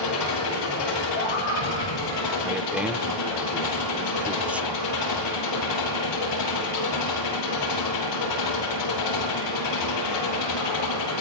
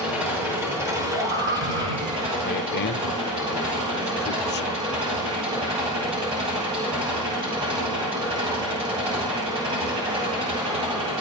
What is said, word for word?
Oke.